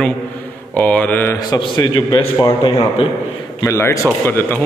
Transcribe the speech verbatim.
और सबसे जो बेस्ट पार्ट है यहाँ पे, मैं लाइट्स ऑफ कर देता हूँ।